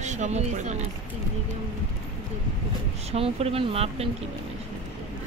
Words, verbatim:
সম পরিমাণে সম পরিমাণ মাপবেন কিভাবে?